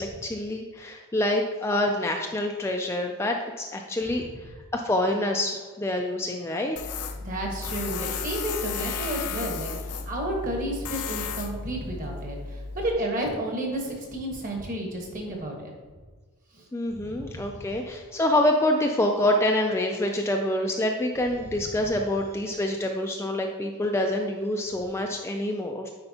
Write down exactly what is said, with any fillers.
like chili like a national treasure, but it's actually a foreigners they are using, right? That's true. Like same with tomato as well. Like our curries feel incomplete without it. But it arrived only in the sixteenth century. Just think about it. Mm-hmm. Okay. So how about the forgotten and rare vegetables? Let we can discuss about these vegetables now. Like people doesn't use so much anymore.